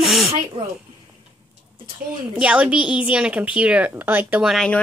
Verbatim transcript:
tightrope. It's holding this. Yeah, it would be easy on a computer like the one I normally